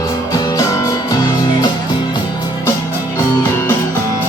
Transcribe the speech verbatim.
(no speech)